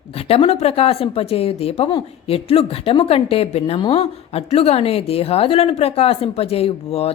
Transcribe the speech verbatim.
ఘటమును ప్రకాశింపచేయు దీపము ఎట్లు ఘటము కంటే భిన్నమో అట్లుగానే దేహాదులను ప్రకాశింపజేయు బోధ